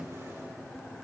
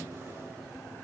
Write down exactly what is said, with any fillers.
(no speech)